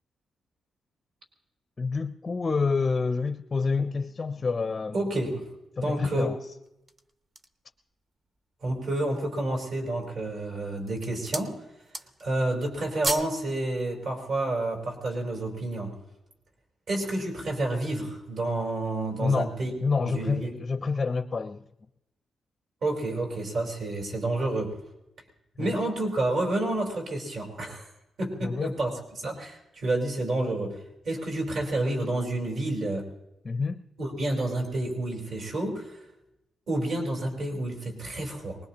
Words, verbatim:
Du coup, euh, je vais te poser une question sur, euh, Ok, sur tes donc euh, préférences. on peut, on peut commencer donc euh, des questions. Euh, de préférence et parfois euh, partager nos opinions. Est-ce que tu préfères vivre dans, dans un Non, pays non, dans je une préfère, ville? je préfère ne pas vivre. Ok, ok, ça c'est, c'est dangereux. Mais en tout cas, revenons à notre question. Mhm, Parce que ça, tu l'as dit, c'est dangereux. Est-ce que tu préfères vivre dans une ville euh, mhm. ou bien dans un pays où il fait chaud ou bien dans un pays où il fait très froid?